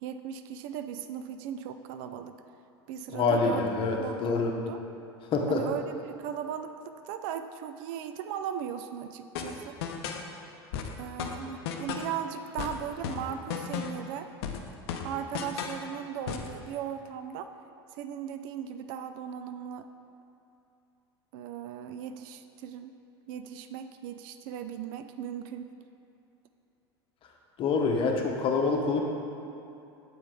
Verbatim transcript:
yetmiş kişi de bir sınıf için çok kalabalık. Bir sırada Haliyle evet, doğru. doldururdu. Hani öyle bir kalabalıklıkta da çok iyi eğitim alamıyorsun açıkçası. Ee, Hani birazcık daha böyle makul seviyede arkadaşlarının da olduğu bir ortamda senin dediğin gibi daha donanımlı e, yetiştir yetişmek, yetiştirebilmek mümkün. Doğru ya, çok kalabalık olup